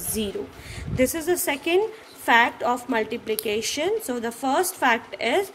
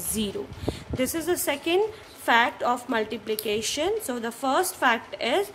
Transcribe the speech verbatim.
zero. This is the second fact of multiplication. So the first fact is